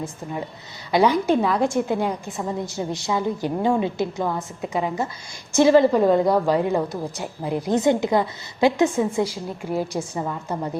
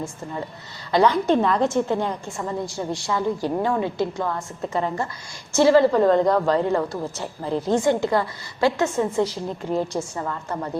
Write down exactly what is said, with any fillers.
ఇస్తున్నాడు. అలాంటి నాగ చైతన్యకి సంబంధించిన విషయాలు ఎన్నో నెట్టింట్లో ఆసక్తికరంగా చిలువలు పలువలుగా వైరల్ అవుతూ వచ్చాయి. మరి రీసెంట్గా పెద్ద సెన్సేషన్ని క్రియేట్ చేసిన వార్త అది.